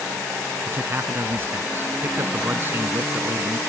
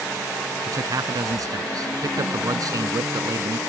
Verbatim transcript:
He took half a dozen steps, picked up the blood-stained whip that lay beneath